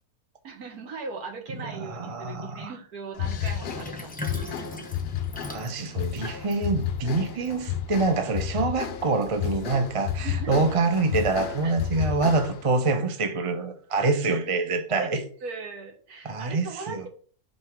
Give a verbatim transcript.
前を歩けいないようにするディフェンやスを何回もされた。マジそれディフェンディフェンスってなんかそれ小学校の時になんか廊下歩いてたら友達がわざと当選簿してくるあれっすよね絶対。ああれれっす友達よ